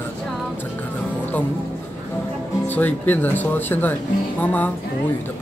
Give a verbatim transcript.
整个的活动，所以变成说现在妈妈国语的